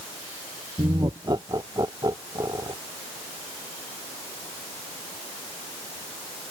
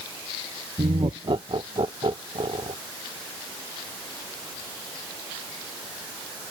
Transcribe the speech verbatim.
(no speech)